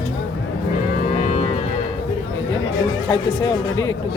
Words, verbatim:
খাইতেছে অলরেডি একটু